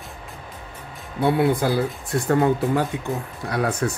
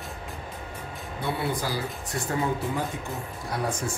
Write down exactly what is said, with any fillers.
Vámonos al sistema automático, a las